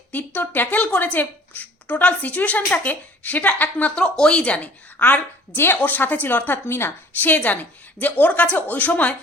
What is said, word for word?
দীপ্ত tackle করেছে total সিচুয়েশনটাকে, সেটা একমাত্র ওই জানে, আর যে ওর সাথে ছিল অর্থাৎ মিনা সে জানে যে ওর কাছে ওই সময়